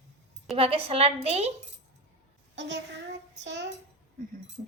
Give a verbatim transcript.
কিভাবে স্যালাড দিই